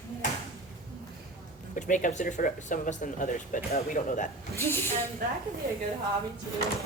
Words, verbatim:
Which may consider for some of us than others, but uh, we don't know that. And that could be a good hobby too.